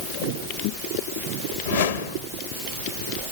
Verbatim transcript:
(no speech)